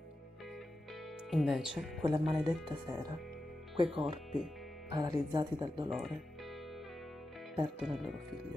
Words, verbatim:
Invece, quella maledetta sera, quei corpi, paralizzati dal dolore, perdono il loro figlio.